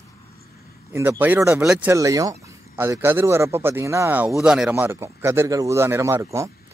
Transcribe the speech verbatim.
இந்த பயிரோட விளைச்சல்லையும் அது கதிர் வரப்போ பார்த்தீங்கன்னா ஊதா நிறமாக இருக்கும், கதிர்கள் ஊதா நிறமாக இருக்கும்.